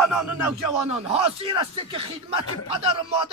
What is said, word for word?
آنان و نوجوانان حاضر است که خدمت پدر و مادر